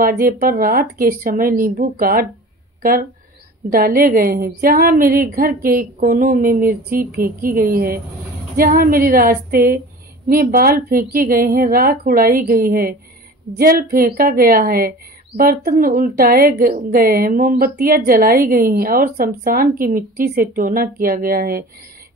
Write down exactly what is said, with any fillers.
दरवाजे पर रात के समय नींबू काट कर डाले गए हैं, जहाँ मेरे घर के कोनों में मिर्ची फेंकी गई है, जहाँ मेरे रास्ते में बाल फेंके गए हैं, राख उड़ाई गई है, जल फेंका गया है, बर्तन उल्टाए गए हैं, मोमबत्तियाँ जलाई गई हैं और शमशान की मिट्टी से टोना किया गया है।